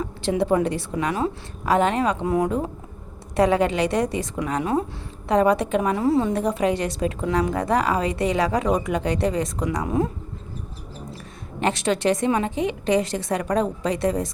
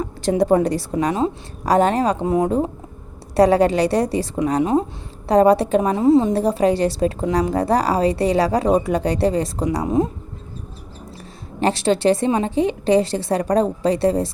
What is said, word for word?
చింతపండు తీసుకున్నాను. అలానే ఒక మూడు తెల్లగడ్డలు అయితే తీసుకున్నాను. తర్వాత ఇక్కడ మనం ముందుగా ఫ్రై చేసి పెట్టుకున్నాం కదా, అవైతే ఇలాగ రోట్లోకి అయితే వేసుకుందాము. నెక్స్ట్ వచ్చేసి మనకి టేస్ట్కి సరిపడా ఉప్పు అయితే వేసుకుందాం.